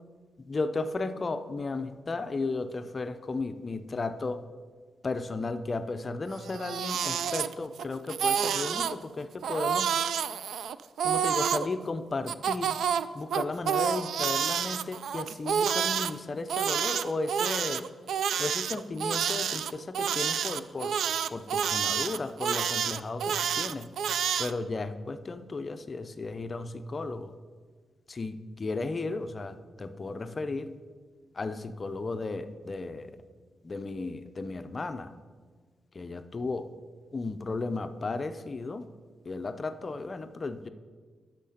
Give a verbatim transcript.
Yo te ofrezco mi amistad y yo te ofrezco mi, mi trato personal, que a pesar de no ser alguien experto, creo que puede servir mucho, porque es que podemos, como te digo, salir, compartir, buscar la manera de distraer la mente y así buscar minimizar ese dolor o ese, o ese sentimiento de tristeza que tienes por, por, por tus quemaduras, por lo complejado que tienes. Pero ya es cuestión tuya si decides ir a un psicólogo. Si quieres ir, o sea, te puedo referir al psicólogo de, de, de mi, de mi hermana, que ella tuvo un problema parecido y él la trató y bueno, pero yo